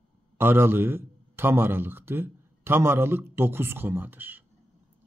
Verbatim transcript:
Aralığı tam aralıktı. Tam aralık dokuz komadır.